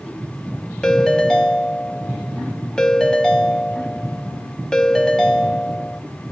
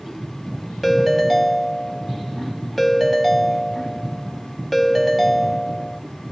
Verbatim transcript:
(no speech)